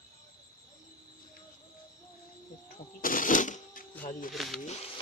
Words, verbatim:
ठोकी भारी है ये